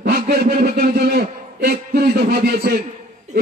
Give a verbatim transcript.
ভাগ্যের পরিবর্তনের জন্য একত্রিশ দফা দিয়েছেন।